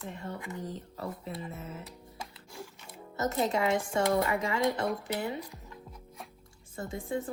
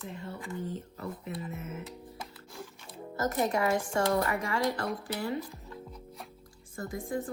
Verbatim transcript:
to help me open that. Okay guys, so I got it open. So this is